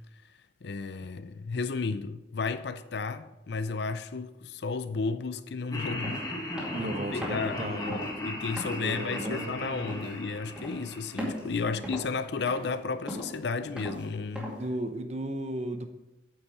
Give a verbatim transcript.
É, resumindo, vai impactar, mas eu acho só os bobos que não vão, não vão Não vão se pegar a adaptar, né? onda. E quem souber vai surfar na onda. E eu acho que é isso, assim, tipo, e eu acho que isso é natural da própria sociedade mesmo. Não- Do, do, do